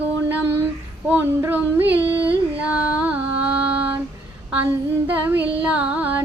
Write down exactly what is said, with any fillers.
குணம் ஒன்றும் இல்லான் அந்தமில்லான்